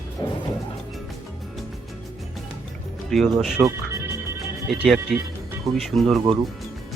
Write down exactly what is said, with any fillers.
প্রিয় দর্শক, এটি একটি খুবই সুন্দর গরু।